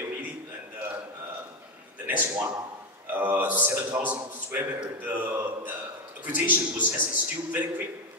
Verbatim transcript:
Really, and uh, uh, the next one, uh, seven thousand square meter, the uh, acquisition process is still very quick.